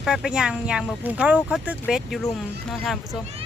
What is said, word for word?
ไปไปยางยางมาพุงเขาเขาตึกเบ็ดอยู่ลุมเนาะท่านผู้ชม